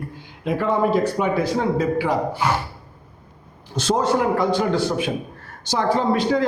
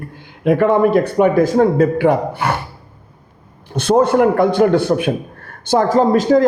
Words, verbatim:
economic exploitation and debt trap, social and cultural disruption. So actually missionary